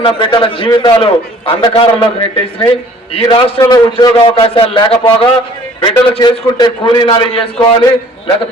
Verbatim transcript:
బిడ్డల జీవితాలు అంధకారంలోకి నెట్టేసినాయి. ఈ రాష్ట్రంలో ఉద్యోగ అవకాశాలు లేకపోగా బిడ్డలు చేసుకుంటే కూలీ నాలి చేసుకోవాలి, లేకపోతే